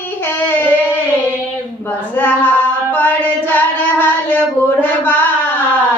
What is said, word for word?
है बसहा पर चढ़ल बुढ़वा